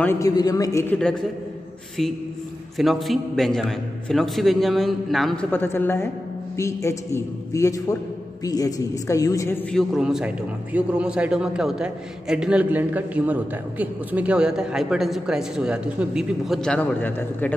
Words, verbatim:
Equilibrium में एक ही drug है फी फिनॉक्सीबेंजामाइन। फिनॉक्सीबेंजामाइन नाम से पता चल रहा है P H E, P H four P H E. इसका यूज है फियोक्रोमोसाइटोमा। फियोक्रोमोसाइटोमा क्या होता है, एड्रिनल ग्लैंड का ट्यूमर होता है। ओके, उसमें क्या हो जाता है, हाइपरटेंसिव क्राइसिस हो जाती है, उसमें बीपी बहुत ज़्यादा बढ़ जाता है। तो